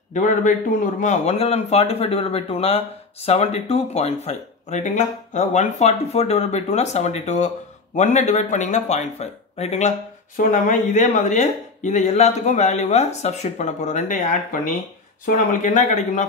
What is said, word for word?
divided by two நூறுமா one forty-five divided by two னா seventy-two point five ரைட்டுங்களா அதாவது one forty-four divided by two னா seventy-two one divide பண்ணீங்கன்னா zero point five ரைட்டுங்களா so நாம இதே மாதிரியே இத எல்லாத்துக்கும் வேல்யூவை சப்ஸ்டிட்யூட் பண்ண போறோம் ரெண்டையும் ஆட் பண்ணி சோ நமக்கு என்ன கிடைக்கும்னா